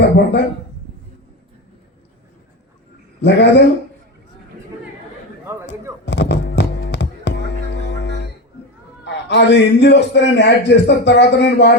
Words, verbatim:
लगा दो అది హిందీలో వస్తే నేను యాడ్ చేస్తాను, తర్వాత నేను